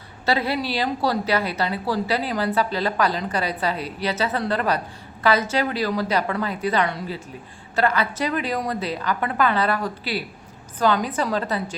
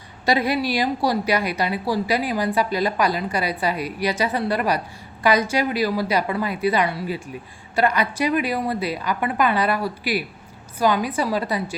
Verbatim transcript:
तर हे नियम कोणते आहेत आणि कोणत्या नियमांचं आपल्याला पालन करायचं आहे याच्या संदर्भात कालच्या व्हिडिओमध्ये आपण माहिती जाणून घेतली. तर आजच्या व्हिडिओमध्ये आपण पाहणार आहोत की स्वामी समर्थांचे